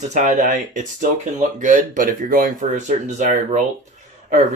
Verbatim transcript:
a tie-dye, it still can look good, but if you're going for a certain desired role or